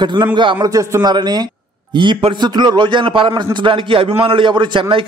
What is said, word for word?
కఠినంగా అమలు చేస్తున్నారని, ఈ పరిస్థితుల్లో రోజాను పరామర్శించడానికి అభిమానులు ఎవరు చెన్నైకి